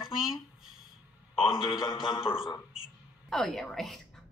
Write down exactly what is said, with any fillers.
me? one hundred ten percent. Oh, yeah, right.